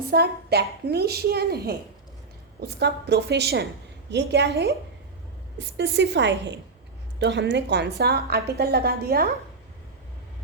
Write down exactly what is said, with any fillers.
सा टेक्नीशियन है, उसका प्रोफेशन ये क्या है, स्पेसिफाई है। तो हमने कौन सा आर्टिकल लगा दिया,